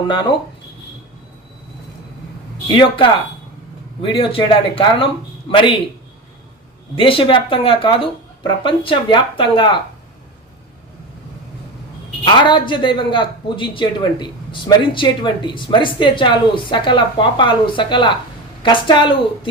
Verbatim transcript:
ఉన్నాను. ఈ యొక్క వీడియో చేయడానికి కారణం మరి దేశవ్యాప్తంగా కాదు ప్రపంచవ్యాప్తంగా ఆరాధ్య దైవంగా పూజించేటువంటి స్మరించేటువంటి స్మరిస్తే చాలు సకల పాపాలు సకల కష్టాలు